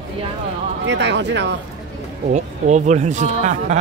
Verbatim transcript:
你带黄金了吗？我我不认识他。